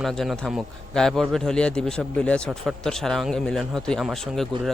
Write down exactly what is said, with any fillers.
যেন থামুক। গায়ে পড়বে ঢলিয়া দিবি সব বিলিয়া, ছটফট তোর সারা অঙ্গে মিলন হ তুই আমার সঙ্গে গুরুরা